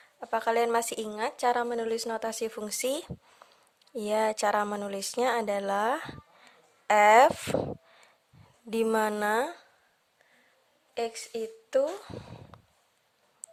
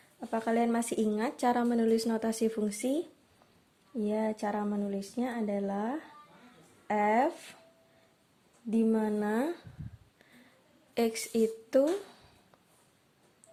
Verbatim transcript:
Apa kalian masih ingat cara menulis notasi fungsi? Ya, cara menulisnya adalah F, di mana X itu